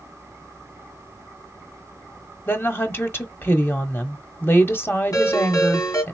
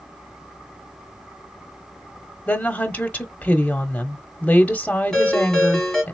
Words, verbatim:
Then the hunter took pity on them, laid aside his anger,